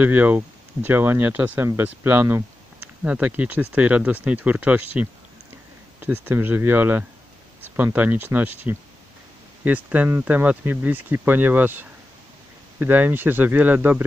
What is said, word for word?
Żywioł działania czasem bez planu, na takiej czystej, radosnej twórczości, czystym żywiole, spontaniczności. Jest ten temat mi bliski, ponieważ wydaje mi się, że wiele dobrych